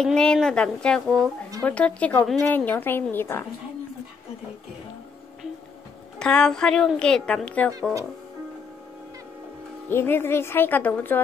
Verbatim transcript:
닉네임은 남자고 볼터치가 없는 여자입니다. 다 화려한 게 남자고 얘네들이 사이가 너무 좋아.